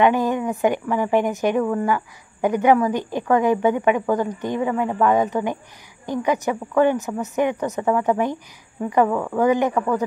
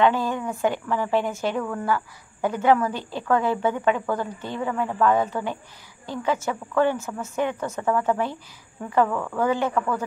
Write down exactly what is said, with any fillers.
అలానే ఏదైనా సరే మన పైన చెడు ఉన్న దరిద్రం ఉంది, ఎక్కువగా ఇబ్బంది పడిపోతున్న తీవ్రమైన బాధలతోనే ఇంకా చెప్పుకోలేని సమస్యలతో సతమతమై ఇంకా వదిలేకపోతున్న